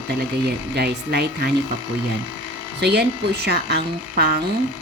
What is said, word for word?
talaga yan, guys. Light honey pa po yan. So, yan po siya ang pang